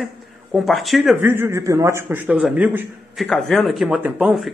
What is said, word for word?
Compartilha vídeo de hipnótico com os teus amigos. Fica vendo aqui mó tempão. Fica